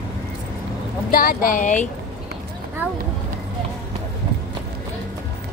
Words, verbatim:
Daddy.